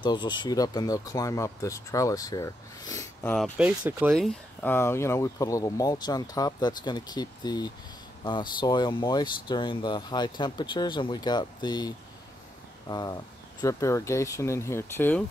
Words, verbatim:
those will shoot up and they'll climb up this trellis here. Uh, basically, uh, you know, we put a little mulch on top that's going to keep the uh, soil moist during the high temperatures, and we got the uh, drip irrigation in here too.